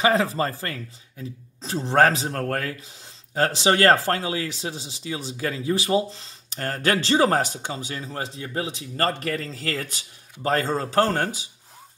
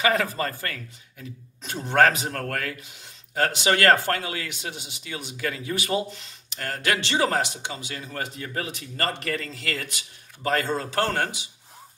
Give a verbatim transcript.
kind of my thing. And he rams him away. Uh, so yeah, finally Citizen Steel is getting useful. Uh, then Judo Master comes in, who has the ability not getting hit by her opponent.